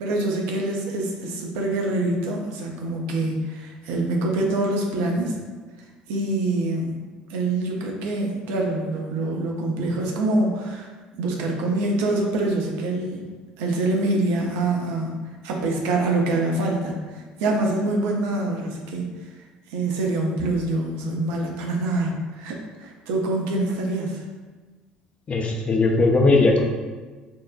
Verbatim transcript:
Pero yo sé que él es es es súper guerrerito, o sea, como que él me copia todos los planes y él, yo creo que, claro, lo, lo, lo complejo es como buscar comida y todo eso, pero yo sé que él, a él se le me iría a, a, a pescar a lo que haga falta. Y además es muy buen nadador, así que eh, sería un plus. Yo soy mala para nadar. ¿Tú con quién estarías? Este, yo creo que me iría con